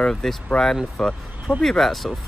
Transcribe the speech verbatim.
of this brand for probably about sort of